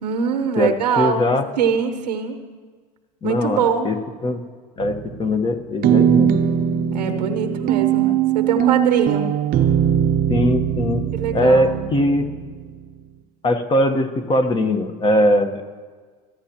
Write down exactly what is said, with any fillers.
Hum, Já assistiu legal. já? Sim, sim. Muito Não, esse bom. filme, é, esse filme ele é, ele é lindo. É bonito mesmo. Você tem um quadrinho. Sim, sim. Que legal. É que a história desse quadrinho é